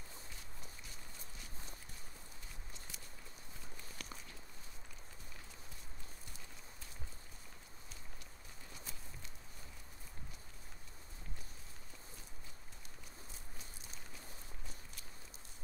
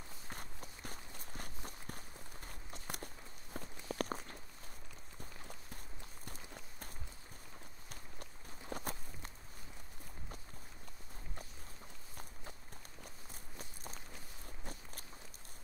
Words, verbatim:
(no speech)